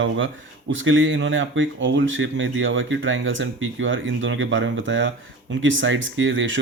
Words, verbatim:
होगा। उसके लिए इन्होंने आपको एक ओवल शेप में दिया हुआ है कि triangles and P Q are in दोनों के बारे में बताया, उनकी साइड्स की रेशियो